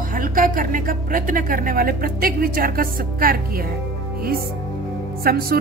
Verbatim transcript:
हल्का करने का प्रयत्न करने वाले प्रत्येक विचार का सत्कार किया है। इस समसूर